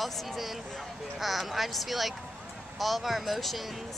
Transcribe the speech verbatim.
All season, um, I just feel like all of our emotions